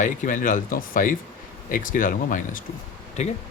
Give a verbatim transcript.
आई की वैल्यू डाल देता हूँ फाइव, एक्स की डालूंगा माइनस टू, ठीक है।